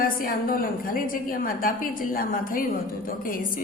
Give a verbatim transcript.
આંદોલન ખાલી જગ્યામાં તાપી જિલ્લામાં થયું હતું તો કે